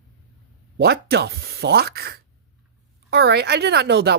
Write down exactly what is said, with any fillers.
What the fuck? Alright, I did not know that